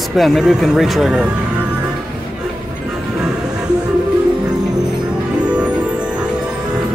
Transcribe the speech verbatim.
Spin, maybe we can re-trigger.